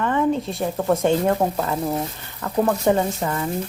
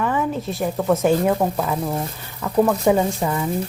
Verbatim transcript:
I-share ko po sa inyo kung paano ako magtalansan